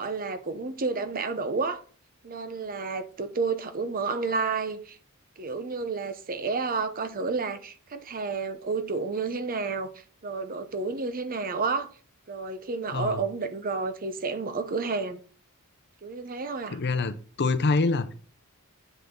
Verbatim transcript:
là cũng chưa đảm bảo đủ á, nên là tụi tôi thử mở online, kiểu như là sẽ ờ, coi thử là khách hàng ưa chuộng như thế nào, rồi độ tuổi như thế nào á, rồi khi mà ở Ờ, ổn định rồi thì sẽ mở cửa hàng, kiểu như thế thôi à. thực ra là tôi thấy là